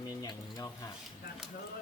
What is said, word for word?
เมียนอย่างนี้นอกหัก